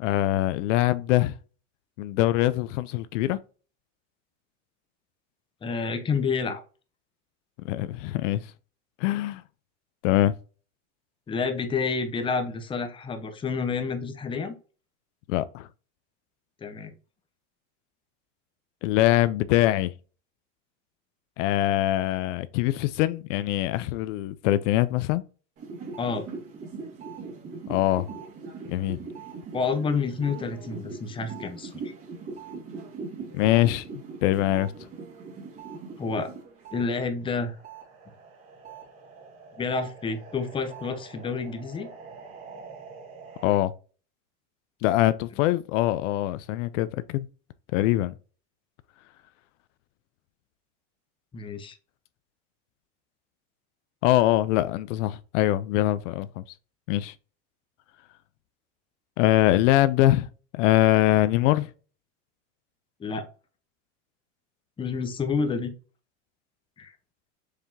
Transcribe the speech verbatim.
آه اللاعب ده من الدوريات الخمسة الكبيرة. آه كان بيلعب. ماشي. تمام. اللاعب بتاعي بيلعب لصالح برشلونة وريال مدريد حاليا. لا. تمام. اللاعب بتاعي آه كبير في السن، يعني آخر الثلاثينات مثلا. اه اه جميل. هو أكبر من اثنين وثلاثين بس مش عارف كام الصراحة. ماشي تقريبا عرفت. هو اللاعب ده بيلعب في توب فايف كلابس في الدوري الإنجليزي. اه لا آه، توب فايف اه اه ثانية كده اتأكد. تقريبا. ماشي. اه اه لا انت صح، ايوه بيلعب في اول خمسة. ماشي. آه اللاعب ده آه نيمار. لا مش بالسهولة دي.